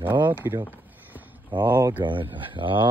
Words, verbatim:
Oh, okie doke. All gone. All